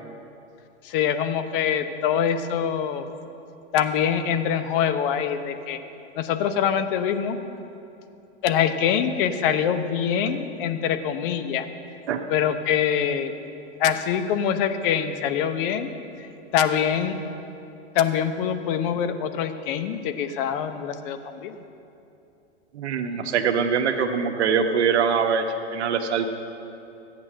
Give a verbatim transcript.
Sí, es como que todo eso también entra en juego ahí, de que nosotros solamente vimos el Arkane que salió bien, entre comillas, pero que así como ese Arkane salió bien, también, también pudo, pudimos ver otro Arkane que quizá no hubiera salido tan bien. Mm, o sea que tú entiendes que como que ellos pudieron haber hecho finales altos.